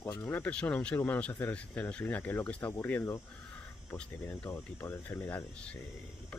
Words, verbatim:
Cuando una persona, un ser humano se hace resistente a la insulina, que es lo que está ocurriendo, pues te vienen todo tipo de enfermedades. Eh,